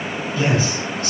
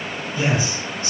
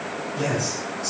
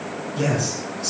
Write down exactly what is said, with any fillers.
Yes